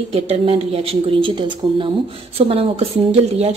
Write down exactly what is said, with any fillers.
కెటర్మాన్ reaction గురించి తెలుసుకుంటున్నాము. So మనం ఒక సింగిల్ రియాక్షన్